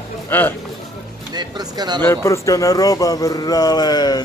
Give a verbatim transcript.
Eh. Ne prska na roba. Ne prska na roba, vrdále.